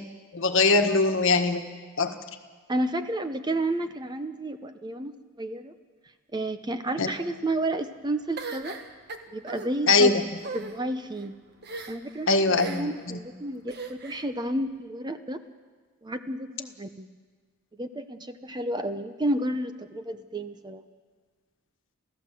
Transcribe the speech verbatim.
بغير لونه يعني اكتر. انا فاكره قبل كده ان انا كان عندي و- يعني وانا صغيره، آه، كان عارفه حاجه اسمها ورق ستنسل كده، بيبقى زي ايوه صاج بتطبعي فيه. انا فاكره في ايوه مره ايوه ماما خلتنا نجيب كل واحد عنده الورق ده وقعدنا نطبع عليه. بجد كان شكله حلو قوي، ممكن اجرب التجربه دي تاني صراحه.